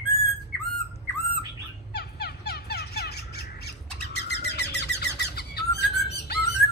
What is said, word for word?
(no speech)